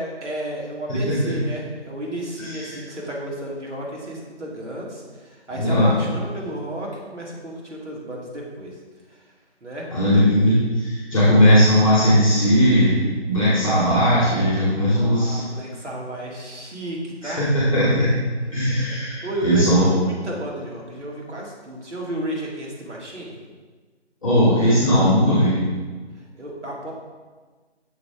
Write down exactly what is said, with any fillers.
é uma P C, né? É o I D C assim, que você tá gostando de rock, aí você escuta Guns, aí você apaixona pelo rock e começa a curtir outras bandas depois, né? Já começam a A C D C, Black Sabbath, já começam os... Black Sabbath é chique, tá? Eu ouvi muita banda de rock, já ouvi quase tudo. Você já ouviu Rage Against the Machine? Oh, esse não, nunca ouvi. Eu, a,